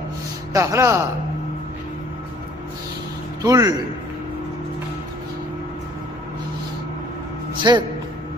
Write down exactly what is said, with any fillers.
자, 하나, 둘, 셋,